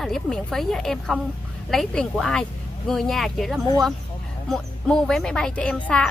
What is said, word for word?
Clip miễn phí, em không lấy tiền của ai, người nhà chỉ là mua mua, mua vé máy bay cho em xa